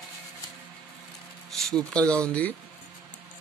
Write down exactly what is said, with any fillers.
సూపర్గా ఉంది.